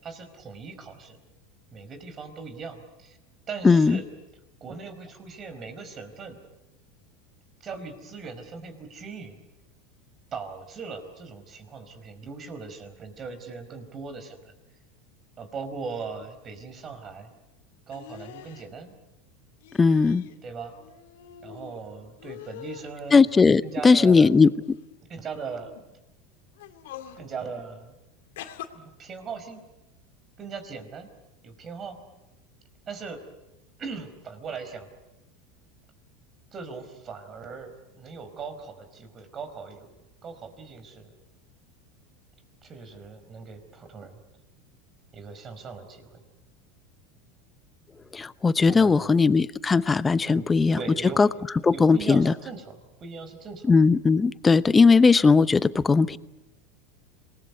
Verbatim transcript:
它是统一考试，每个地方都一样，但是国内会出现每个省份教育资源的分配不均匀，导致了这种情况的出现。优秀的省份，教育资源更多的省份，呃，包括北京、上海，高考难度更简单，嗯，对吧？然后对本地生但是更加但是你的、你更加的、更加的偏好性，更加简单，有偏好。但是反过来想，这种反而能有高考的机会。高考有，高考毕竟是确确实实能给普通人一个向上的机会。我觉得我和你们看法完全不一样，我对，觉得高有考是不公不一样平的。是正常的，不一样是正常的。嗯嗯，对对，因为为什么我觉得不公平？